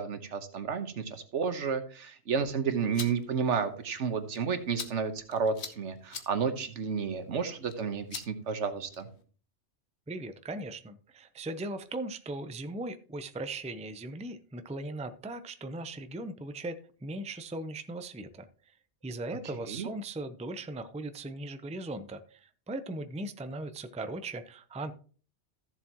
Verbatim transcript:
на час там раньше, на час позже. Я на самом деле не не понимаю, почему вот зимой дни становятся короткими, а ночи длиннее. Можешь вот это мне объяснить, пожалуйста? Привет, конечно. Все дело в том, что зимой ось вращения Земли наклонена так, что наш регион получает меньше солнечного света. Из-за этого Окей. Солнце дольше находится ниже горизонта, поэтому дни становятся короче, а